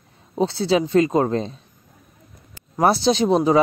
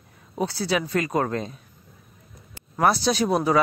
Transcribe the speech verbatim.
Oxygen feel করবে। মাছ চাষি বন্ধুরা